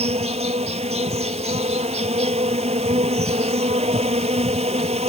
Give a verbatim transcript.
(no speech)